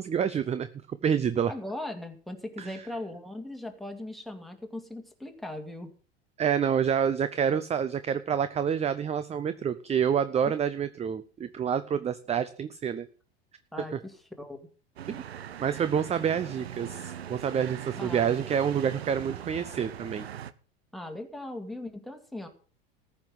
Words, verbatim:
conseguiu ajuda, né? Ficou perdida lá. Agora, quando você quiser ir para Londres, já pode me chamar que eu consigo te explicar, viu? É, não, eu já, já quero, sa- já quero ir pra lá calejado em relação ao metrô, porque eu adoro andar de metrô. Ir pra um lado e pro outro da cidade tem que ser, né? Ai, que show. Mas foi bom saber as dicas. Bom saber as dicas da sua Ah, viagem, que é um lugar que eu quero muito conhecer também. ah, legal, viu? Então, assim, ó.